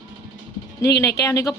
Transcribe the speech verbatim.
นี่ในแก้วนี้ก็